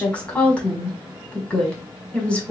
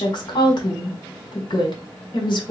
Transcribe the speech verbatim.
Jukes called me the good. It was